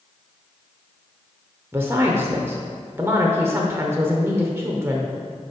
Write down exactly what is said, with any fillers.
Besides this, the monarchy sometimes was in need of children.